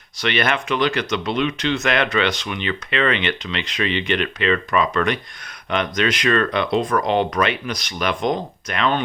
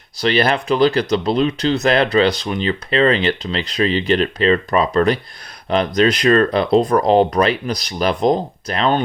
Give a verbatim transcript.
So you have to look at the Bluetooth address when you're pairing it to make sure you get it paired properly. Uh, there's your uh, overall brightness level. Down